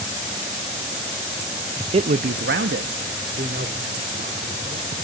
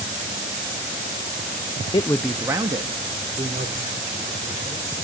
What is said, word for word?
It would be grounded.